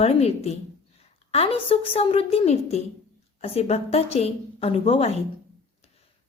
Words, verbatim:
फळ मिळते आणि सुख समृद्धी मिळते असे भक्ताचे अनुभव आहेत.